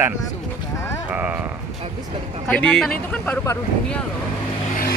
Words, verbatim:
Kalimantan. Suka. Uh, Bagus Kalimantan. Kalimantan jadi, itu kan paru-paru dunia loh.